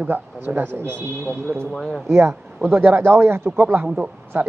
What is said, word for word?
juga sudah saya isi. Iya, untuk jarak jauh ya cukuplah untuk saat